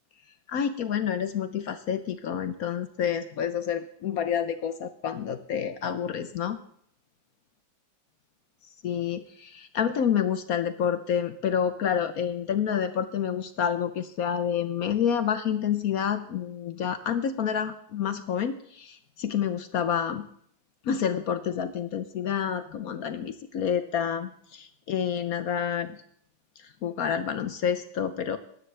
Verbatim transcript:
Ay, qué bueno, eres multifacético, entonces puedes hacer variedad de cosas cuando te aburres, ¿no? Sí, a mí también me gusta el deporte, pero claro, en términos de deporte me gusta algo que sea de media, baja intensidad. Mm, Ya antes, cuando era más joven, sí que me gustaba hacer deportes de alta intensidad, como andar en bicicleta, eh, nadar, jugar al baloncesto, pero